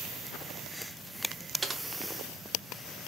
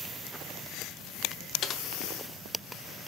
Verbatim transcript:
(no speech)